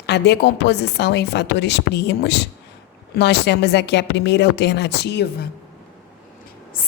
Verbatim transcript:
a decomposição em fatores primos. Nós temos aqui a primeira alternativa,